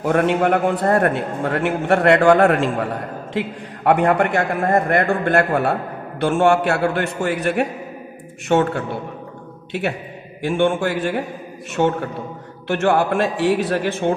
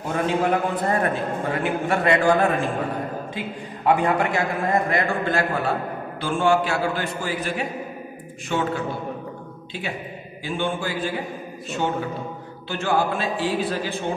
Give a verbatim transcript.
और रनिंग वाला कौन सा है, रनिंग रनिंग मतलब रेड वाला रनिंग वाला है। ठीक, अब यहाँ पर क्या करना है, रेड और ब्लैक वाला दोनों आप क्या कर दो, इसको एक जगह शॉर्ट कर दो। ठीक है, इन दोनों को एक जगह शॉर्ट कर दो। तो जो आपने एक जगह शॉर्ट